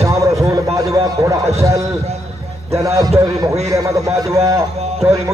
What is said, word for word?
शाम रसूल बाजवा घोड़ा अशल जनाब चौधरी मुगीर अहमद बाजवा चौधरी